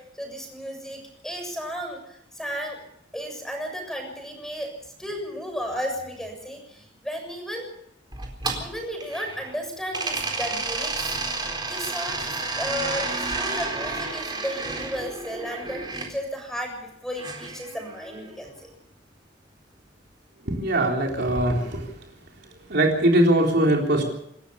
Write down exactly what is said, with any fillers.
So this music, a song sang is another country may still move us, we can say, when even even we do not understand this that lyrics. This song, uh, this use of music is the universal and that teaches the heart before it teaches the mind, we can say. Yeah, like uh, like it is also help us